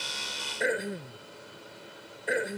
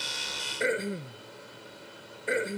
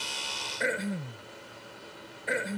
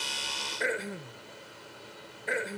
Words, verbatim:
(no speech)